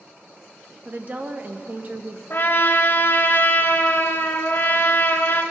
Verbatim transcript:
But a duller and fainter whistle.